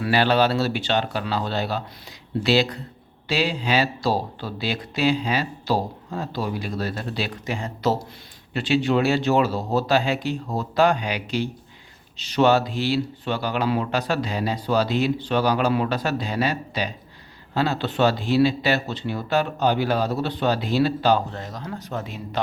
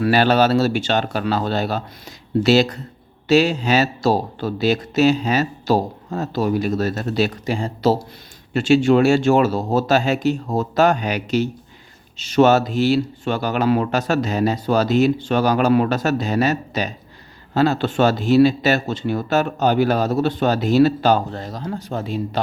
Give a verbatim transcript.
न लगा देंगे तो विचार करना हो जाएगा। देखते हैं तो तो देखते हैं तो है ना, तो भी लिख दो इधर, देखते हैं तो जो चीज़ जोड़ी है जोड़ दो। होता है कि होता है कि स्वाधीन, स्व का आंकड़ा मोटा सा धैन है, स्वाधीन स्व का आंकड़ा मोटा सा धैन है तय है ना, तो स्वाधीन तय कुछ नहीं होता और आ भी लगा दोगे तो स्वाधीनता हो जाएगा है ना, स्वाधीनता।